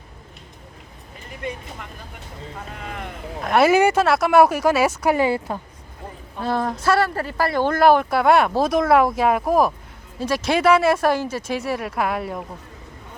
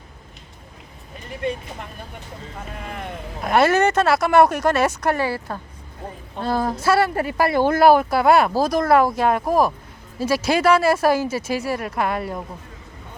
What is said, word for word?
엘리베이터 막는 것 좀 봐라. 아, 엘리베이터는 아까 말고 이건 에스컬레이터. 어, 사람들이 빨리 올라올까봐 못 올라오게 하고 이제 계단에서 이제 제재를 가하려고.